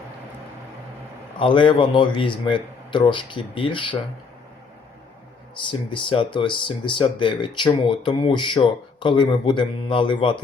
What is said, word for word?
Але воно візьме трошки більше. сімдесят, ось сімдесят дев'ять. Чому? Тому що коли ми будемо наливати